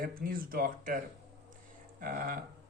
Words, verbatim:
Japanese doctor uh,